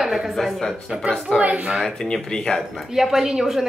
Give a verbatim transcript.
наказание. Достаточно это простое, боль. Но это неприятно. Я Полине уже